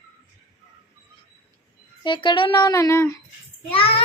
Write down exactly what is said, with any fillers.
ఎక్కడున్నావు నాన్న?